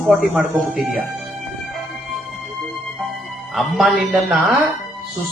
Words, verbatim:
ಸ್ಪಾಟಿ ಮಾಡ್ಕೊಂಡ್ಬಿಟ್ಟಿದ್ಯಾ? ಅಮ್ಮ ನಿನ್ನನ್ನ